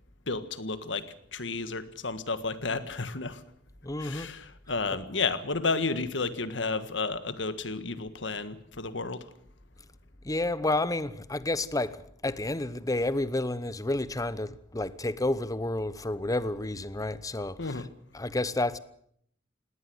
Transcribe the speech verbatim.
built to look like trees or some stuff like that. I don't know. Mm-hmm. um, yeah. What about you? Do you feel like you'd have a, a go-to evil plan for the world? Yeah. Well, I mean, I guess like at the end of the day, every villain is really trying to like take over the world for whatever reason, right? So mm-hmm. I guess that's